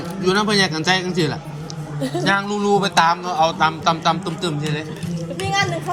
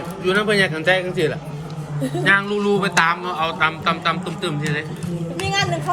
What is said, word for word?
อยู่น้ำพญากันใจกันสิล่ะย่างรูๆไปตามเขาเอาตำตำตำตุ่มๆใช่ไหม